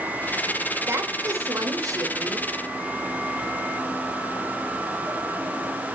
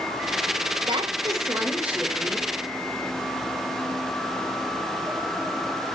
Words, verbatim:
That's the Swan Chili.